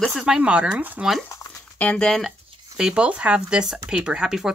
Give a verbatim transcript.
this is my modern one. And then they both have this paper, Happy fourth